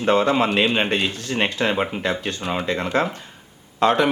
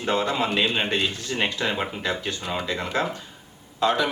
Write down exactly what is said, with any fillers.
తర్వాత మన name enter చేసేసి నెక్స్ట్ అనే బటన్ ట్యాప్ చేసుకున్నామంటే కనుక ఆటోమేటిక్